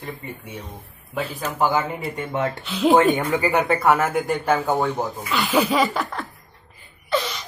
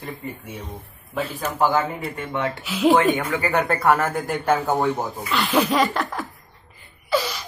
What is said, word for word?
Script लिख दी है वो, बट इसे हम पगार नहीं देते, बट कोई नहीं, हम लोग के घर पे खाना देते एक टाइम का, वही बहुत होगा।